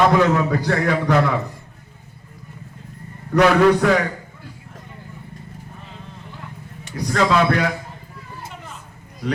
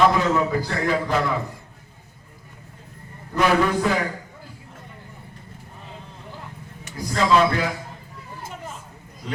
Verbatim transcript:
లోపలికి పంపించిన ఈ అన్నదానాలు ఇవాళ చూస్తే ఇసుక మాఫియా